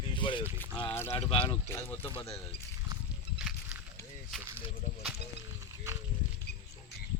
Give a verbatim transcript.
ఇటు పడేది అటు అటు బాగా నొక్కుతుంది అది మొత్తం బంద్ అయింది అది చెట్లు కూడా మొత్తం